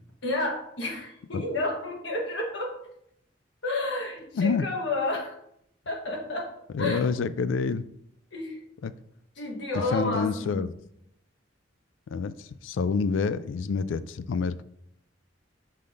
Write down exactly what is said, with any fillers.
Ya, inanmıyorum. Şaka mı? Yok, şaka değil. Bak, Ciddi defend and olamazsın. serve. Evet, savun ve hizmet et. Amerika